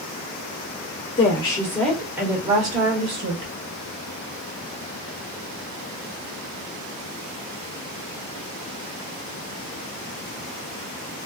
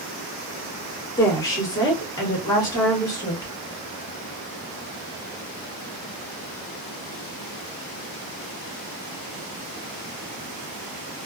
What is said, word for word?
There, she said, and at last I understood.